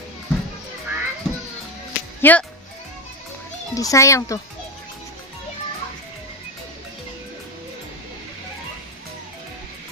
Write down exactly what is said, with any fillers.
Yuk. Disayang tuh.